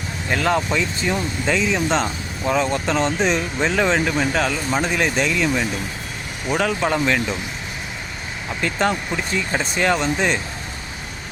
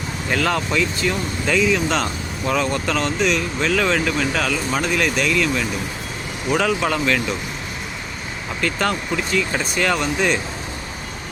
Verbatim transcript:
எல்லா பயிற்சியும் தைரியம்தான். ஒருத்தனை வந்து வெல்ல வேண்டும் என்றால் மனதிலே தைரியம் வேண்டும், உடல் பலம் வேண்டும். அப்படித்தான் பிடிச்சி கடைசியாக வந்து